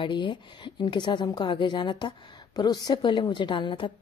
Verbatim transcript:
गाड़ी है, इनके साथ हमको आगे जाना था, पर उससे पहले मुझे डालना था